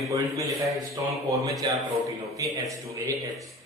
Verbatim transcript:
point में लिखा है हिस्टोन कोर में चार प्रोटीन होती है एच टू ए एच